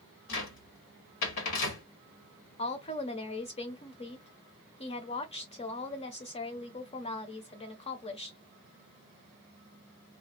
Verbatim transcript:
All preliminaries being complete, he had watched till all the necessary legal formalities had been accomplished.